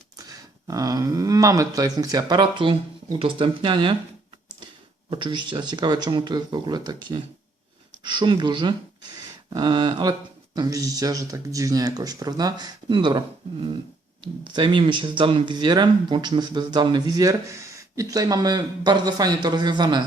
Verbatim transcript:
Mamy tutaj funkcję aparatu, udostępnianie. Oczywiście ciekawe, czemu to jest w ogóle taki szum duży, ale widzicie, że tak dziwnie jakoś, prawda? No dobra, zajmijmy się zdalnym wizjerem, włączymy sobie zdalny wizjer i tutaj mamy bardzo fajnie to rozwiązane.